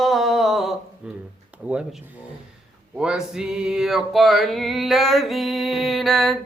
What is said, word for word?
وسيق الذين